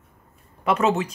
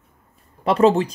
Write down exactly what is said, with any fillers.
Попробуйте.